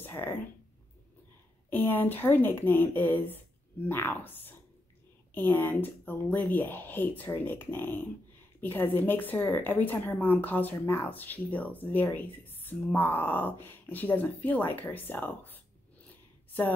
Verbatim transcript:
her. And her nickname is Mouse. And Olivia hates her nickname because it makes her, every time her mom calls her Mouse, she feels very small and she doesn't feel like herself. So